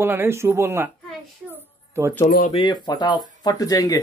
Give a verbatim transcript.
बोलना नहीं, शू बोलना। हाँ, शू। तो चलो अभी फटाफट जाएंगे।